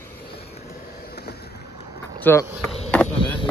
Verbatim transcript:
这。